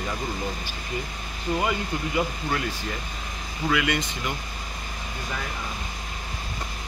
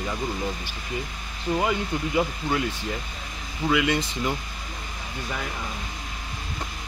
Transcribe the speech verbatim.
You are going to love it, okay? So all you need to do is just to put railings here, put railings, you know, design and